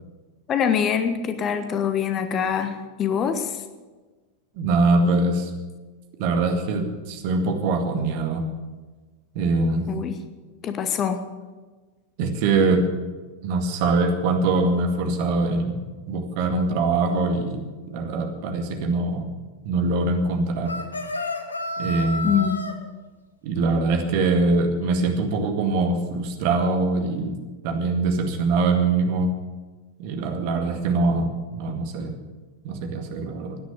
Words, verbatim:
Hola Miguel, ¿qué tal? ¿Todo bien acá? ¿Y vos? Nada, pues la verdad es que estoy un poco bajoneado. Eh, Uy, ¿qué pasó? es que no sabes cuánto me he esforzado en buscar un trabajo y la verdad parece que no, no logro encontrar. Eh, Mm, y la verdad es que me siento un poco como frustrado y también decepcionado de mí mismo. Y la, la verdad es que no, no, no sé, no sé qué hacer, la verdad.